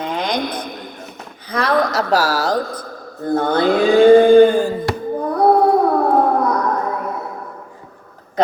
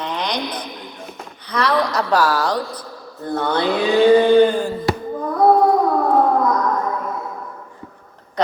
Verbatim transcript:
And how about lion?